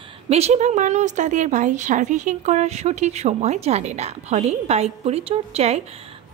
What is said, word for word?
বেশিরভাগ মানুষ তাদের বাইক সার্ভিসিং করার সঠিক সময় জানে না, ফলে বাইক পরিচর্যায়